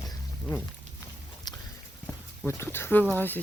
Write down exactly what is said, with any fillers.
Ну, ось тут вилазять.